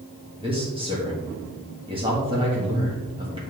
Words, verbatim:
This, sir, is all that I can learn of